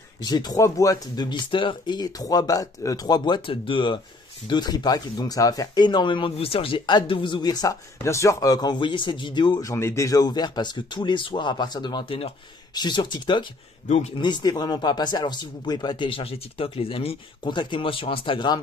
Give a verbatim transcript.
J'ai trois boîtes de blisters et trois, euh, trois boîtes de, de tripack. Donc ça va faire énormément de boosters. J'ai hâte de vous ouvrir ça. Bien sûr, euh, quand vous voyez cette vidéo, j'en ai déjà ouvert parce que tous les soirs à partir de vingt et une heures, je suis sur TikTok. Donc n'hésitez vraiment pas à passer. Alors si vous ne pouvez pas télécharger TikTok, les amis, contactez-moi sur Instagram.